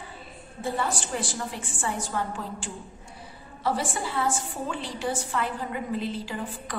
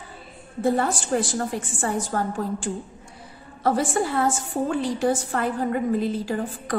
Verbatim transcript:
The last question of exercise one point two. A vessel has four liters five hundred milliliter of curd.